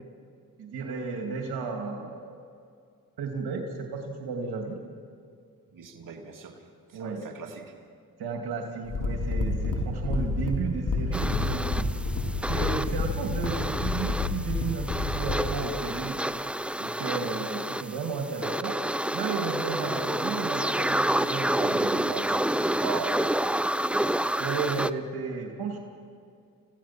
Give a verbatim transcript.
Je dirais déjà Prison Break, je sais pas si tu l'as déjà vu. Prison Break, bien sûr. C'est ouais. un, un classique. C'est un classique, oui, c'est, c'est franchement le début des séries. C'est un sens de... C'est vraiment intéressant.